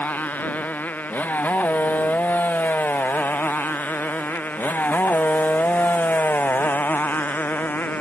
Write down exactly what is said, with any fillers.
(no speech)